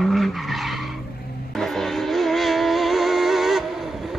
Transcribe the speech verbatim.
(no speech)